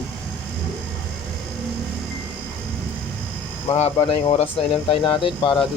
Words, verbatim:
Mahaba na yung oras na inantay natin para